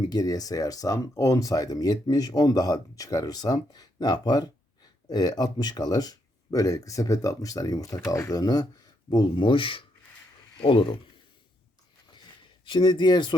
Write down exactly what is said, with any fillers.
Geriye sayarsam on saydım yetmiş. on daha çıkarırsam ne yapar? E, altmış kalır. Böylelikle sepette altmış tane yumurta kaldığını bulmuş olurum. Şimdi diğer soru